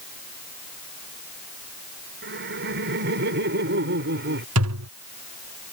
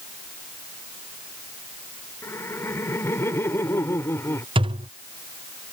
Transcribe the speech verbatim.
(no speech)